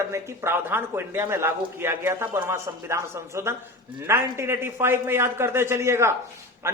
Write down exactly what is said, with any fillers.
करने की प्रावधान को इंडिया में लागू किया गया था, बनवा संविधान संशोधन नाइनटीन एटी फाइव में, याद करते चलिएगा।